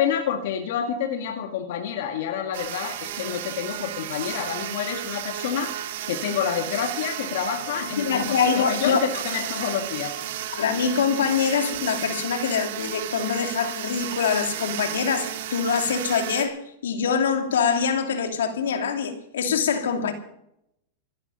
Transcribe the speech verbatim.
Pena porque yo a ti te tenía por compañera y ahora la verdad es que no te tengo por compañera. Tú eres una persona que tengo la desgracia, que trabaja en el mundo que yo te tengo todos los días. Para mí compañera es una persona que el director me deja ridícula a las compañeras. Tú lo has hecho ayer y yo no, todavía no te lo he hecho a ti ni a nadie. Eso es ser compañera.